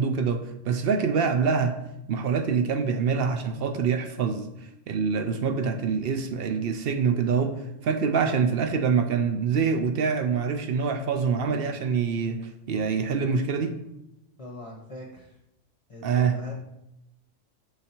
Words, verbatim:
كده. بس فاكر بقى قبلها المحاولات اللي كان بيعملها عشان خاطر يحفظ الرسومات بتاعت الاسم الج- السجن وكده اهو. فاكر بقى عشان في الاخر لما كان زهق وتعب وما عرفش ان هو يحفظهم عمل ايه عشان ي- ي- يحل المشكله دي. طبعا فاكر. اسأل اه. بقى.